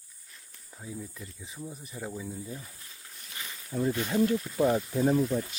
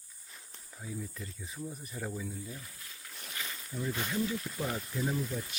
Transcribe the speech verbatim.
바위 밑에 이렇게 숨어서 자라고 있는데요. 아무래도 산죽밭, 대나무밭이